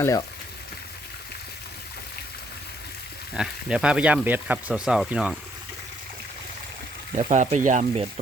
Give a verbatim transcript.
แล้วอ่ะเดี๋ยวพาไปย่ำเบ็ดครับเศร้าๆพี่น้องเดี๋ยวพาไปย่ำเบ็ด